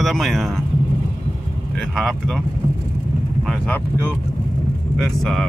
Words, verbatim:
da manhã. É rápido, ó. Mais rápido que eu pensava.